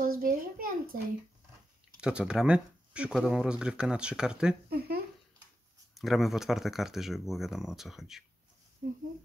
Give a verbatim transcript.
to zbierze więcej. To co, gramy? Przykładową mhm. rozgrywkę na trzy karty? Mhm. Gramy w otwarte karty, żeby było wiadomo, o co chodzi. Mhm.